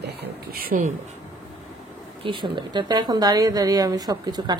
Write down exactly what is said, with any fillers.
দেখেন কি সুন্দর, কি সুন্দর। এটাতে এখন দাঁড়িয়ে দাঁড়িয়ে আমি সবকিছু কাট